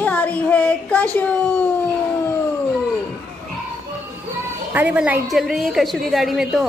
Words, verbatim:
आ रही है कशु। अरे वो लाइट जल रही है कशु की गाड़ी में तो।